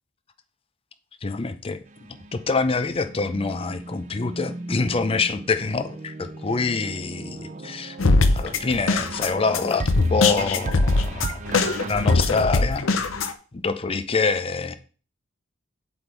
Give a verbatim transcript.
Effettivamente tutta la mia vita è attorno ai computer, information technology, per cui alla fine, sai, ho lavorato un po' nella nostra area, dopodiché